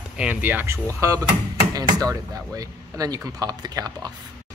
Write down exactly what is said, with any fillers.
and the actual hub and start it that way. And then you can pop the cap off.